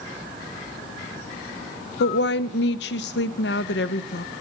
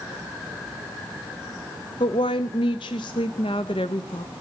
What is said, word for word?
But why need she sleep now that everything